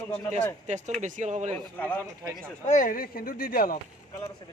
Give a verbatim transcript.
টেষ্টটো বেছিকৈ লগাব লাগিব। এই হেৰি সেন্দুৰ দি দিয়া অলপ।